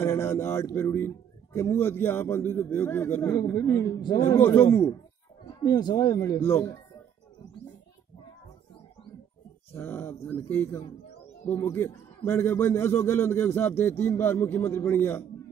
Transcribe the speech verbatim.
Karena naad perudin, kemuat dia apa tu tu beok beok kerana. Semua semua. Ni sawai meli. Loh. साहब मैंने कही कहा वो मुख्य बैठ के बंद ऐसा गलों के साहब थे तीन बार मुख्यमंत्री बन गया